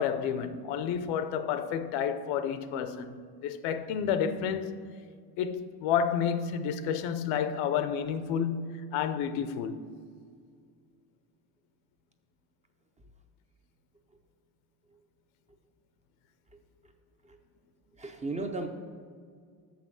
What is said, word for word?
everyone, only for the perfect diet for each person. Respecting the difference, it's what makes discussions like our meaningful and beautiful. You know the